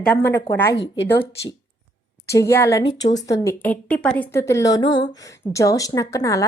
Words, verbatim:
దమ్మన కూడా ఏదో చెయ్యాలని చూస్తుంది. ఎట్టి పరిస్థితుల్లోనూ జోష్నక్కను అలా